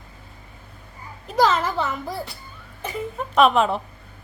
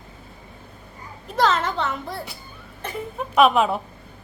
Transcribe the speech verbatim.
ഇതാണ് പാമ്പ്. പാമ്പാണോ?